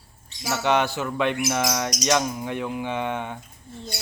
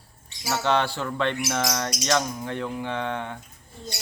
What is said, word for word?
naka-survive na young ngayong uh,